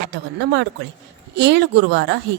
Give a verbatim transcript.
ಹದವನ್ನು ಮಾಡಿಕೊಳ್ಳಿ. ಏಳು ಗುರುವಾರ ಹೀಗೆ